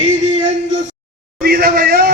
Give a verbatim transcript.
நீதி என்று விதவையோ